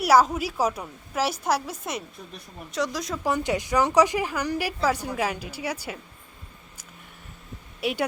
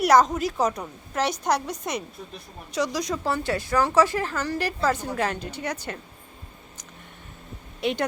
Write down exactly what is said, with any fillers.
Lahori cotton, price থাকবে same চোদ্দোশো পঞ্চাশ। রং কষের হান্ড্রেড পার্সেন্ট গ্যারান্টি, ঠিক আছে। এইটা